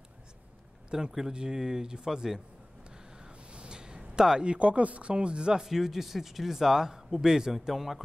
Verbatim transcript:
tranquilo de, de fazer. Tá, e quais são os desafios de se utilizar o Bezier? Então, a